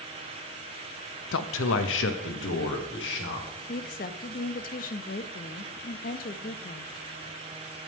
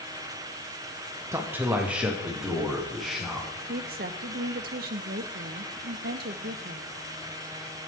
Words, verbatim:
Not till I shut the door of the shop. He accepted the invitation gratefully and entered weeping.